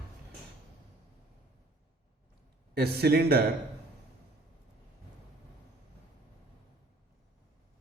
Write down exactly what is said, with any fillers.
A cylinder